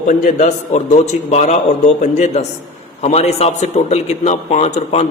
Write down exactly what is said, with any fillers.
पंजे दस और दो छिक बारह और दो पंजे दस, हमारे हिसाब से टोटल कितना, पाँच और पाँच